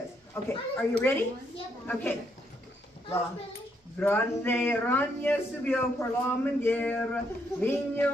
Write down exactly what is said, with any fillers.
Okay, are you ready? Okay. La grande ragna subió por la manguera, niño